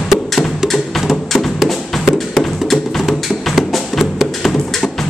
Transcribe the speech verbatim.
(no speech)